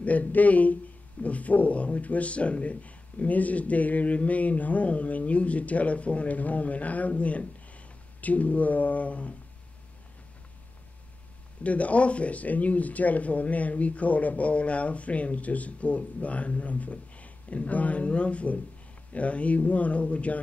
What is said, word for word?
The day before, which was Sunday, Missus Daly remained home and used the telephone at home, and I went to uh, to the office and used the telephone there, and we called up all our friends to support Brian Rumford. And Brian mm-hmm. Rumford, uh, he won over John